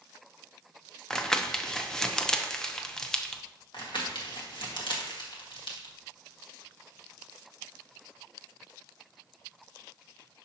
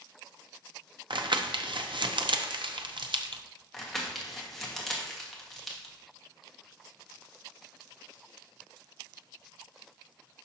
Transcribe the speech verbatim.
(no speech)